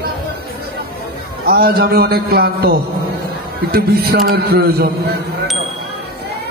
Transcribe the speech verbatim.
আজ আমি অনেক ক্লান্ত, একটু বিশ্রামের প্রয়োজন।